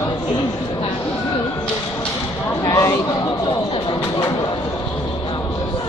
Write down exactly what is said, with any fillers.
Kijk.